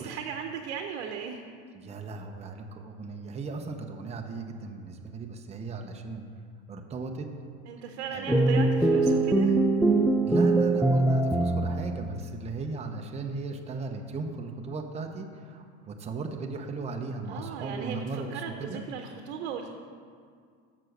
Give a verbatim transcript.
حاجة عندك يعني والّا إيه؟ يا لهوي على الأغنية، هي أصلًا كانت أغنية عادية جدًا بالنسبة لي، بس هي علشان ارتبطت أنت فعلًا يعني ضيّعت فلوس وكده؟ لا، لا، لا ولا ضيّعت فلوس ولا حاجة، بس اللي هي علشان هي اشتغلت يوم في الخطوبة بتاعتي، واتصوّرت فيديو حلو عليها مع آه، يعني أصحابي هي وأنا بارقص بتفكّرك وكده بذكرى الخطوبة وال